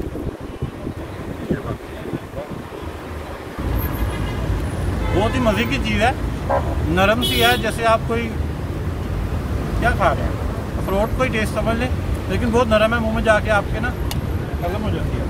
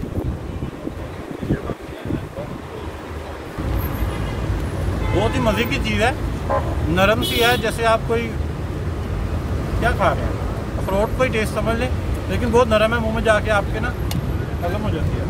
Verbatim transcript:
बहुत ही मजे की चीज है, नरम सी है, जैसे आप कोई क्या खा रहे हैं, अखरोट कोई टेस्ट समझ लें, लेकिन बहुत नरम है, मुंह में जाके आपके ना हजम हो जाती है।